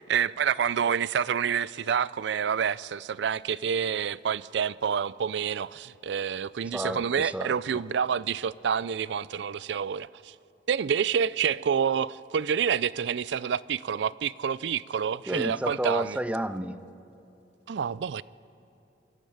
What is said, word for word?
E poi da quando ho iniziato l'università, come vabbè, sa- saprai anche te, poi il tempo è un po' meno, eh, quindi secondo Certo, me ero più certo. bravo a diciotto anni di quanto non lo sia ora. Te invece, cioè, co- col violino hai detto che hai iniziato da piccolo, ma piccolo piccolo? Io ho Cioè, a iniziato a quant'anni? sei anni. Ah, boh.